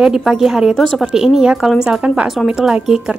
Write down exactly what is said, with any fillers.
Di pagi hari itu seperti ini ya, kalau misalkan Pak suami itu lagi kerja